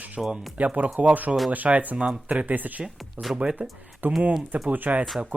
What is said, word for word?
що я порахував, що лишається нам три тисячі зробити. Тому це виходить